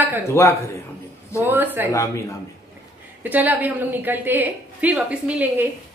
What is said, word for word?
दुआ करें हमें बहुत सारी। आमीन आमीन। तो चलो अभी हम लोग निकलते हैं, फिर वापस मिलेंगे।